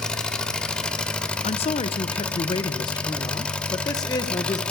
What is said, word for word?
I'm sorry to have kept you waiting, Mister Bruno, but this is my business.